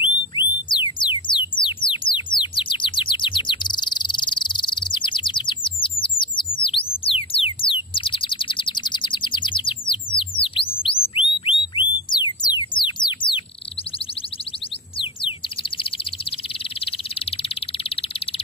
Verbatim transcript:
(no speech)